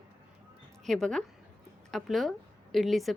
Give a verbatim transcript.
हे बघा आपलं इडलीचं